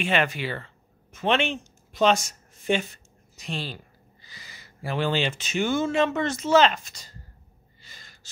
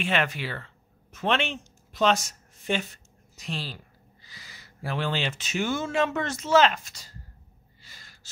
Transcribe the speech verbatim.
we have here twenty plus fifteen. Now we only have two numbers left.